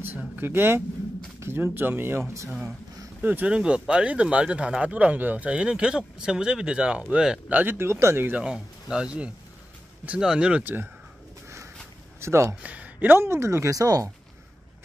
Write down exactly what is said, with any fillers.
자, 그게 기준점이에요. 자, 그리고 저런 거 빨리든 말든 다 놔두란 거예요. 자, 얘는 계속 세무제비 되잖아. 왜? 낮이 뜨겁다는 얘기잖아. 낮이. 진짜 안 열었지? 지다. 이런 분들도 계속